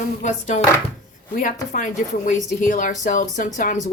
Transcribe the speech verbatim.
Some of us don't, we have to find different ways to heal ourselves. Sometimes